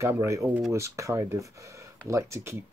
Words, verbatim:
Gamma Ray always kind of like to keep